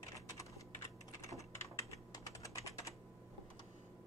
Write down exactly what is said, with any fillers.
(no speech)